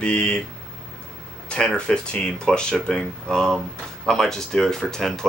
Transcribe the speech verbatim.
be ten or fifteen plus shipping. Um, I might just do it for ten plus.